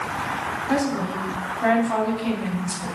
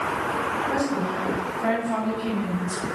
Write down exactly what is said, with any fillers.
Presently, grandfather came in.